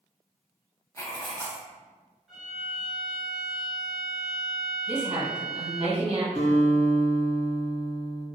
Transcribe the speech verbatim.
This habit of making out